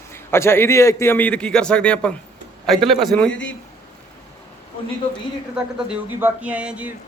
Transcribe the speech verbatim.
ਅੱਛਾ ਇਹਦੀ ਇੱਕ ਤੇ ਉਮੀਦ ਕੀ ਕਰ ਸਕਦੇ ਆਪਾਂ ਇਧਰਲੇ ਪਾਸੇ ਨੂੰ? ਇਹਦੀ ਉੱਨੀ ਤੋਂ ਵੀਹ ਲੀਟਰ ਤੱਕ ਤਾਂ ਦੇਊਗੀ। ਬਾਕੀ ਆਏ ਆ ਜੀ